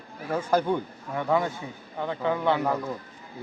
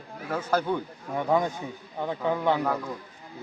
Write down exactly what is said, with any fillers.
এটা সাইফুল ধানের শীষ আর একটা লাঙ্গল।